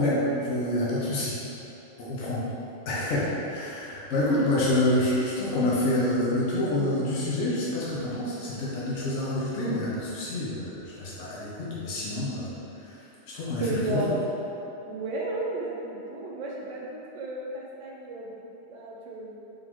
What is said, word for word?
Ouais, il y a pas de souci, on comprend. Bah, écoute, moi, je je je trouve qu'on a fait, heu, le tour, heu, du sujet. Je sais pas ce que tu en penses? Si peut-être tu as d'autres choses à rajouter, moi, il y a pas de souci, heu, je reste à à l'écoute, mais sinon, heu, je trouve qu'on a Eh fait le tour. bien, ouais, hein, on a fait le tour. Moi, j'ai pas d'autres, heu, passe-temps, heu, à te